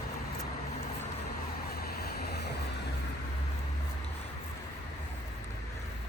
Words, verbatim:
(no speech)